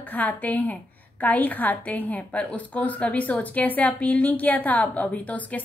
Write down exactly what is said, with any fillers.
खाते हैं, काई खाते हैं, पर उसको कभी सोच के ऐसे अपील नहीं किया था। अब अभी तो उसके